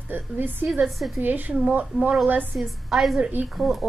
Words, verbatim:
we see that situation more, more or less is either equal